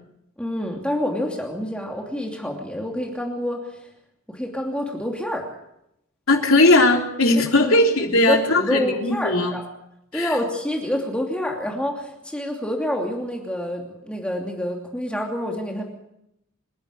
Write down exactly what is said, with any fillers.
嗯，但是我没有小龙虾，我可以炒别的，我可以干锅，我可以干锅土豆片儿。啊，可以啊，你可以的呀，几个土它很豆片灵儿，然后活。对呀，我切几个土豆片儿，然后切几个土豆片儿，我用那个那个那个空气炸锅儿我先给它